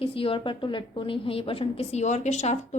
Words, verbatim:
किसी और पर तो लट्टू नहीं है, ये पर्सन किसी और के साथ तो